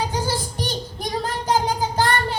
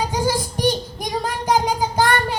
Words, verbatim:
सृष्टी निर्माण करण्याचं काम